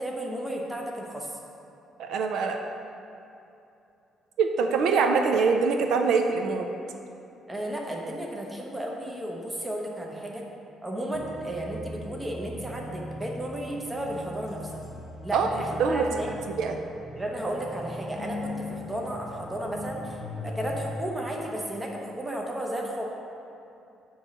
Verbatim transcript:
تعمل الميموري بتاعتك الخاصه. انا بقى لا. طب كملي عامة، يعني الدنيا كانت عاملة ايه في الامارات؟ آه لا، الدنيا كانت حلوه قوي. وبصي اقول لك على حاجه، عموما آه، يعني انت بتقولي ان انت عندك باد ميموري بسبب الحضانه نفسها. لا، اه الحضانة الحضانه دي هناك، سيئة. اللي انا هقول لك على حاجه، انا كنت في حضانه، حضانه مثلا كانت حكومه عادي، بس هناك الحكومه يعتبر زي الخاص.